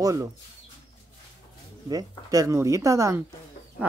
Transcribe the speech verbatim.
Polo. ¿Ves? Ternurita dan.